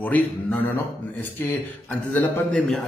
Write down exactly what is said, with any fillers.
morir. No, no, no. Es que antes de la pandemia